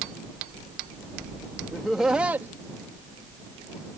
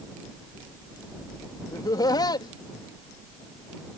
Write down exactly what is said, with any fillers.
(no speech)